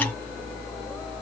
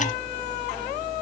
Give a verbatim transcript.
(no speech)